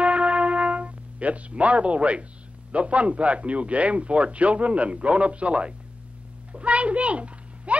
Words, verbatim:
It's Marble Race, the fun-packed new game for children and grown-ups alike. Flying green.